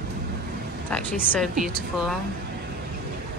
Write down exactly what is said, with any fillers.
It's actually so beautiful.